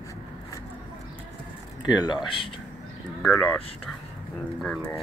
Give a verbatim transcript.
Get lost. Get lost. Get lost.